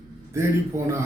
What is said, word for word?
தேடி போன